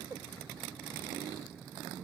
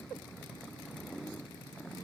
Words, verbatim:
(no speech)